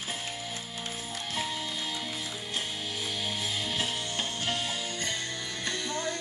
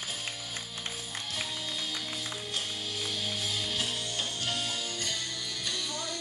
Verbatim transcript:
(no speech)